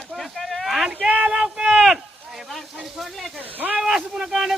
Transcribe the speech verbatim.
आणखी लवकर माय वास पुन्हा